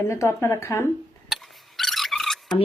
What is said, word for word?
এমনি তো আপনারা খান।